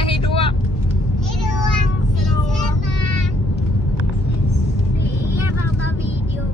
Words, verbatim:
Hej då! Hej då! Se mamma video.